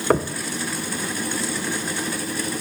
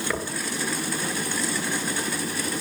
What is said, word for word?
(no speech)